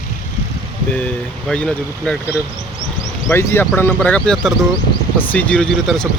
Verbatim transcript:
ਤੇ ਬਾਈ ਜੀ ਨਾਲ ਜ਼ਰੂਰ ਕਨੈਕਟ ਕਰਿਓ। ਬਾਈ ਜੀ ਆਪਣਾ ਨੰਬਰ ਹੈਗਾ ਪਝੱਤਰ ਦੋ ਅੱਸੀ ਜੀਰੋ ਜੀਰੋ ਤਿੰਨ ਸੌ